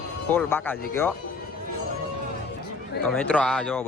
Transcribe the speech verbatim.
ફૂલ બાકાજી ગયો તો મિત્રો આ જો